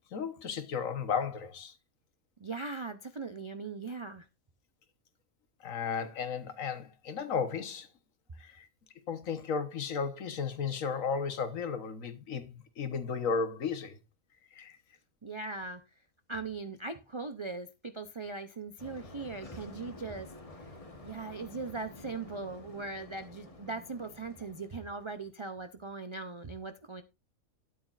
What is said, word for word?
So to set your own boundaries. Yeah, definitely. I mean, yeah. And and in, and in an office, people think your physical presence means you're always available, be- e- even though you're busy. Yeah. I mean, I quote this. People say, like, since you're here, can you just. Yeah, it's just that simple where that ju- that simple sentence you can already tell what's going on and what's going.